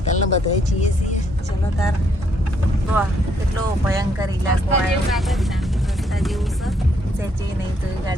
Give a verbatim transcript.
પહેલા બધા છીએ છીએ. ચલો તાર તો કેટલો ભયંકર ઇલાકો આવ્યો, રસ્તા જેવું છે સેચે નહીં તો એ ગાડી